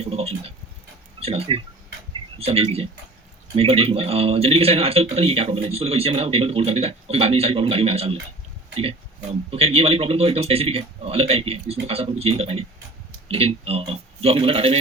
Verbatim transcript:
थोडं ऑप्शन है चला दूसरा मेल कीजिए मैं एक बार देख लूँगा जनरली कैसा है ना आजकल पता नहीं क्या प्रॉब्लम है जिसको देखो इसे हम टेबल पे होल्ड कर देता है और फिर बाद में ये सारी प्रॉब्लम गाड़ी में आना चालू होता है ठीक है तो खैर ये वाली प्रॉब्लम तो एकदम स्पेसिफिक है अलग टाइप की है इसमें खासा अपन कुछ चेंज कर पाएंगे लेकिन जो आपने बोला टाटा में